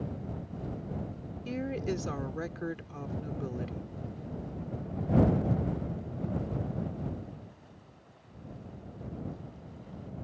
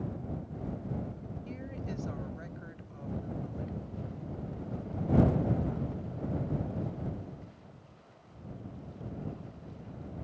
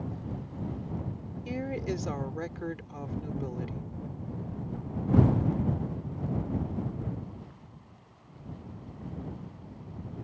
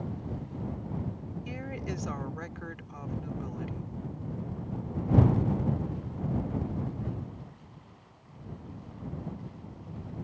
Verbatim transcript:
Here is our record of nobility.